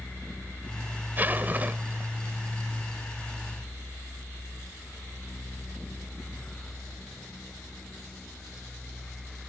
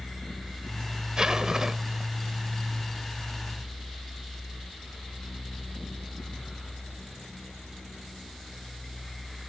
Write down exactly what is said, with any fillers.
(no speech)